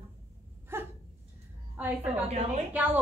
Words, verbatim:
I forgot oh, the name. Gallo.